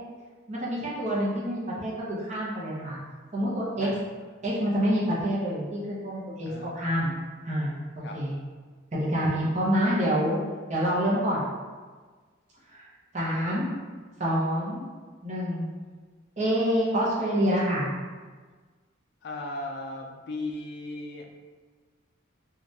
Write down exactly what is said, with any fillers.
มันจะมีแค่ตัวหนึ่งที่ไม่มีประเทศก็คือข้ามไปเลยค่ะสมมุติตัว x x มันจะไม่มีประเทศเลยที่ขึ้นต้นตัว x ก็ข้ามอ่าโอเคกติกามีพร้อมนะเดี๋ยวเดี๋ยวเราเริ่มก่อนสามสองหนึ่ง A ออสเตรเลียค่ะเอ่อ B